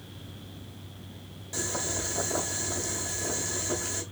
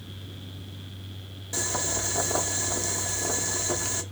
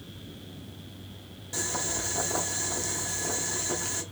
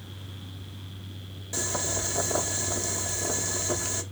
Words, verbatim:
(no speech)